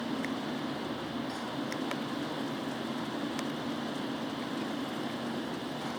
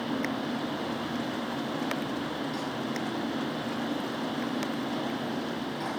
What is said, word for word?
(no speech)